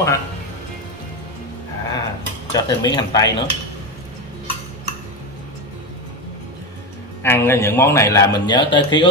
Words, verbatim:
hả? À, cho thêm miếng hành tây nữa. Ăn những món này là mình nhớ tới ký ức